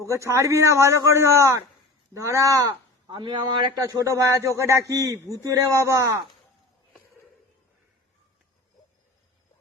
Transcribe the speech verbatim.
ওকে ছাড়বি না, ভালো করে ধর। দাঁড়া, আমি আমার একটা ছোট ভাই আছে, ওকে ডাকি। ভুতুরে বাবা,